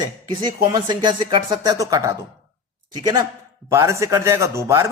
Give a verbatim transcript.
किसी कॉमन संख्या से कट सकता है तो कटा दो, ठीक है ना। बारह से कट जाएगा दो बार